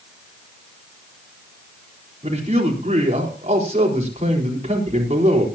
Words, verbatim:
But if you'll agree, I'll, I'll sell this claim to the company below